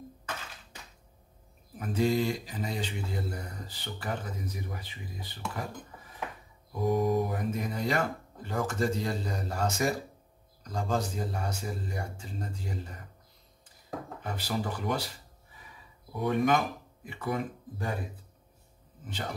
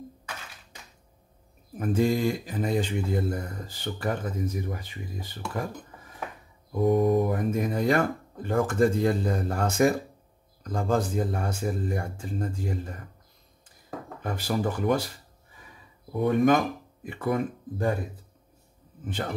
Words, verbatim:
عندي هنايا شويه ديال السكر، غادي نزيد واحد شويه ديال السكر. وعندي هنايا العقده ديال العصير، لا باز ديال العصير اللي عدلنا ديال في صندوق الوصف، والماء يكون بارد ان شاء الله.